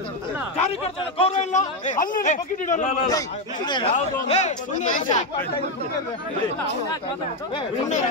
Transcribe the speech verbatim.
ಕಾರ್ಯಕರ್ತರ ಗೌರವ ಇಲ್ಲ, ಅಲ್ಲಿ ಬಕೆಟ್ ಇಡೋಲ್ಲ. ಯಾವುದು